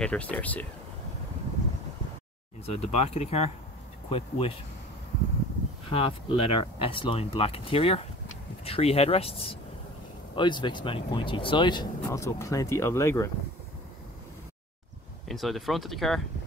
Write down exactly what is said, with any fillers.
Headrest there too. Inside the back of the car, equipped with half leather S-line black interior, with three headrests, Isofix mounting points each side, also plenty of legroom. Inside the front of the car,